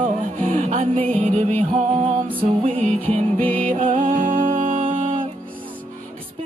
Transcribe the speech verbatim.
I need to be home so we can be us.